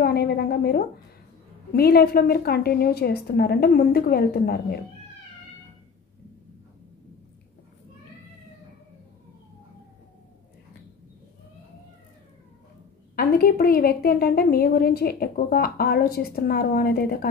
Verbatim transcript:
అనే విధంగా మీరు మీ లైఫ్లో మీరు కంటిన్యూ చేస్తున్నారు, అంటే ముందుకు వెళ్తున్నారు మీరు. అందుకే ఇప్పుడు ఈ వ్యక్తి ఏంటంటే మీ గురించి ఎక్కువగా ఆలోచిస్తున్నారు అనేది అయితే